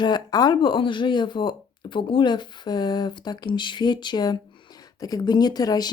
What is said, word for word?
że albo on żyje w, w ogóle w, w takim świecie, tak jakby nie teraźniejszym,